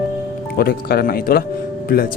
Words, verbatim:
Oleh karena itulah belajar